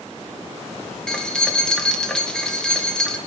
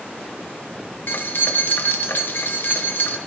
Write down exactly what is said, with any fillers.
(no speech)